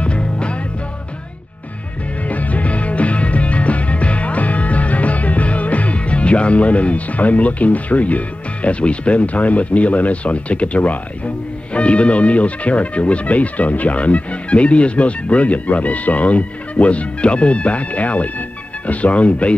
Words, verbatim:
John Lennon's I'm Looking Through You, as we spend time with Neil Innes on Ticket to Ride. Even though Neil's character was based on John, maybe his most brilliant Ruttle song was Double Back Alley, a song based